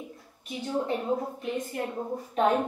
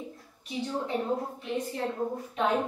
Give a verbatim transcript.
कि जो adverb of place या एडवर्ब ऑफ टाइम